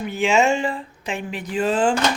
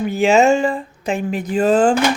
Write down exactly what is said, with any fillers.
Miel, taille médium.